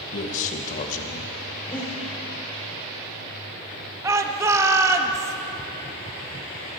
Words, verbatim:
Jetzt zum Tausend. Advance!